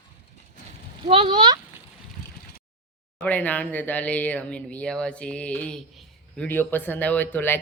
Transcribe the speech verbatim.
જો જો આપણે નાન દાદા લઈ રમીને વી આવ્યા છીએ. વિડીયો પસંદ આવ્યો હોય તો લાઈક